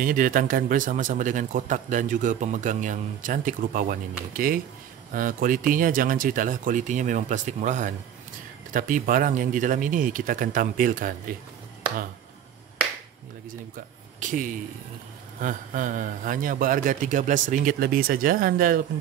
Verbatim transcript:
Ini didatangkan bersama-sama dengan kotak dan juga pemegang yang cantik rupawan ini. Okey. Uh, kualitinya jangan ceritalah, kualitinya memang plastik murahan. Tetapi barang yang di dalam ini kita akan tampilkan. Eh. Ha. Ni lagi sini buka. Okey. Ha, ha. Hanya berharga tiga belas ringgit lebih saja anda